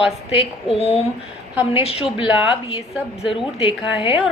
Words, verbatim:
स्वास्तिक, ओम, हमने शुभ लाभ ये सब ज़रूर देखा है। और